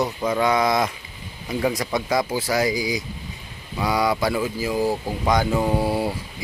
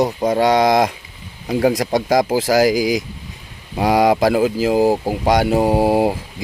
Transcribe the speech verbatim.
para hanggang sa pagtapos ay mapanood nyo kung paano